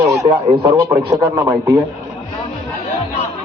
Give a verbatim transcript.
होत्या हे सर्व प्रेक्षकांना माहिती आहे.